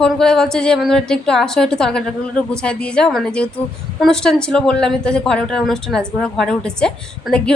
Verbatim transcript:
phone করে বলছে যে বন্ধুরা একটু আসো, একটু তরকারি টরকারিগুলো একটু গুছাই দিয়ে যাও, মানে যেহেতু অনুষ্ঠান ছিল বললামই তো যে ঘরে ওঠার অনুষ্ঠান, আজকে ওরা ঘরে উঠেছে, মানে